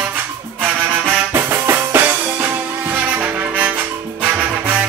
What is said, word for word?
(no speech)